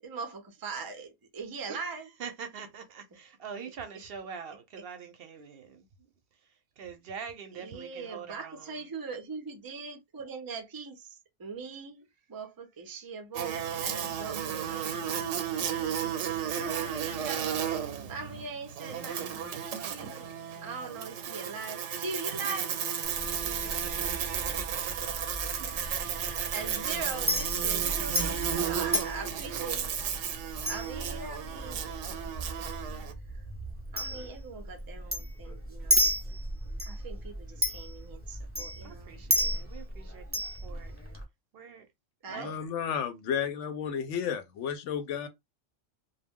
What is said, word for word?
This motherfucker five. Is he alive? Oh, he trying to show out because I didn't came in. Because Dragon definitely yeah, can hold her own. I can tell you who, who who did put in that piece. Me, motherfucker, Shia Boy. I mean, you ain't said nothing. I don't know if he alive. Shia, you alive? And Zero, this is I appreciate I mean, I mean, I mean, everyone got their own thing, you know. I think people just came in here to support, you know. I appreciate it. We appreciate the support. We're... I don't know, Dragon, I want to hear. What's your guy?